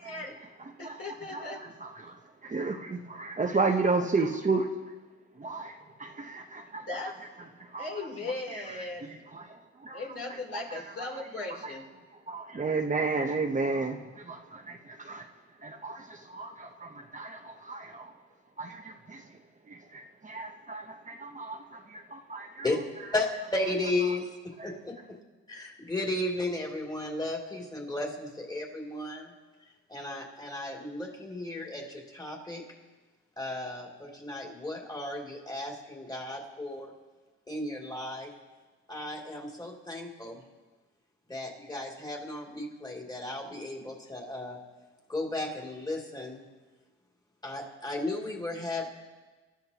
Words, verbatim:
That's why you don't see swoop. That's, amen. Ain't nothing like a celebration. Amen, amen. It's up, ladies. Good evening, everyone. Love, peace, and blessings to everyone. And I and I'm looking here at your topic uh, for tonight. What are you asking God for in your life? I am so thankful that you guys have it on replay, that I'll be able to uh, go back and listen. I I knew we were having